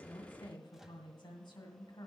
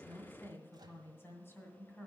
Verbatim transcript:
Don't say for comments uncertain current.